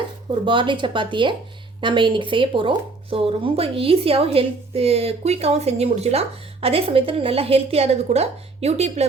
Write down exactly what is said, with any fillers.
ஒரு பார்லி சப்பாத்தியை நம்ம இன்றைக்கி செய்ய போகிறோம். ஸோ ரொம்ப ஈஸியாகவும் ஹெல்த் குயிக்காகவும் செஞ்சு முடிச்சிடலாம். அதே சமயத்தில் நல்லா ஹெல்த்தியானது கூட. யூடியூப்பில்